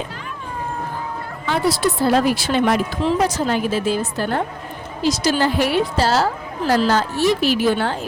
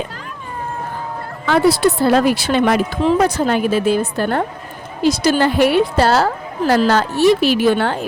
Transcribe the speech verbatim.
ಆದಷ್ಟು ಸ್ಥಳ ವೀಕ್ಷಣೆ ಮಾಡಿ, ತುಂಬ ಚೆನ್ನಾಗಿದೆ ದೇವಸ್ಥಾನ. ಇಷ್ಟನ್ನು ಹೇಳ್ತಾ ನನ್ನ ಈ ವಿಡಿಯೋನ